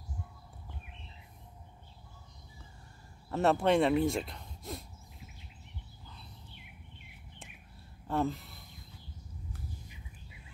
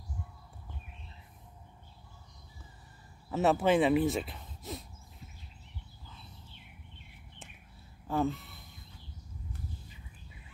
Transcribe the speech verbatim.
I'm not playing that music. Um...